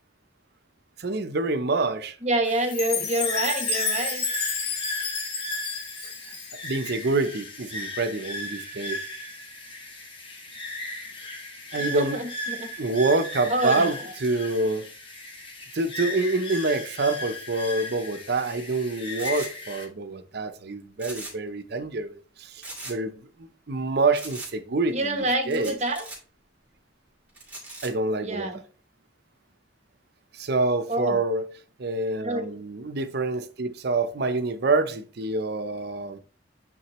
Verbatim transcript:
So it's very much. Yeah, yeah, you're you're right. You're right. The insecurity is incredible in this case. I don't walk about Oh, to to, to in, in in my example for Bogota. I don't work for Bogota, so it's very very dangerous. Very much you insecurity in don't this like case. Bogota? I don't like Yeah. Bogota. So Oh, for um, different tips of my university or